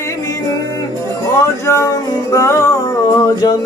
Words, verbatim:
Ocağında can